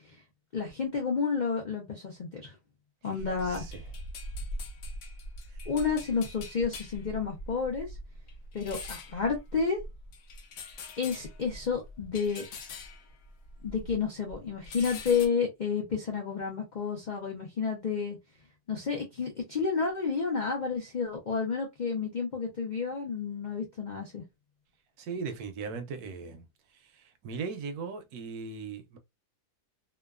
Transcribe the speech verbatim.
La gente común lo, lo empezó a sentir. Onda, sí. Una, si los subsidios se sintieron más pobres, pero aparte es eso de, de que, no sé, vos, imagínate, eh, empiezan a cobrar más cosas, o imagínate, no sé, es que Chile no ha vivido nada parecido, o al menos que en mi tiempo que estoy viva no he visto nada así. Sí, definitivamente. Eh, Milei llegó y